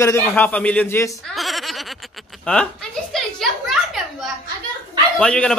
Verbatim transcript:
gonna do for half a million, Jess? Huh? I'm just gonna jump around everywhere. I gotta, I gotta, what are you gonna